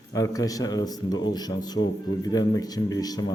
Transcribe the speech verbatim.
arkadaşlar arasında oluşan soğukluğu gidermek için bir işlem